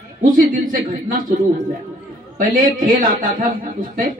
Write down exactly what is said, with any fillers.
उसी दिन से घटना शुरू हो गया। पहले एक खेल आता था उस पे